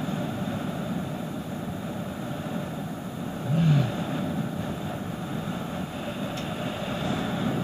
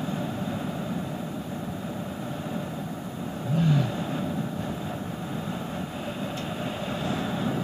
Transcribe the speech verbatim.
(no speech)